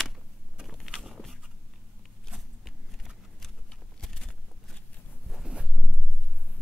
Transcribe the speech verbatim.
(no speech)